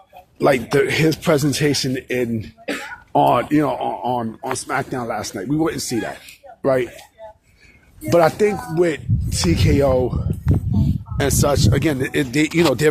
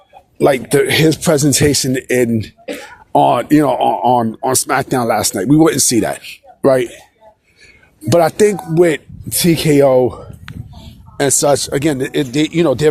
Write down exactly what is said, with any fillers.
like the, his presentation in on you know on, on on SmackDown last night. We wouldn't see that, right? But I think with T K O and such, again, it, it, you know, they're